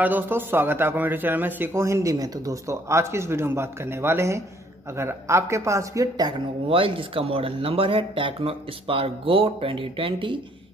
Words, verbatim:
दोस्तों स्वागत है आपका मेरे चैनल में सीखो हिंदी में। तो दोस्तों आज की इस वीडियो में बात करने वाले हैं, अगर आपके पास भी है टेक्नो मोबाइल जिसका मॉडल नंबर है Tecno Spark Go twenty twenty,